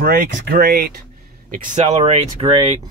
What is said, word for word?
Brakes great, accelerates great.